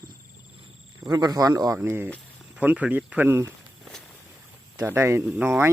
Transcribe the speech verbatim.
เพิ่นบ่ถอนออกนี่ผลผลิตเพิ่นจะได้น้อย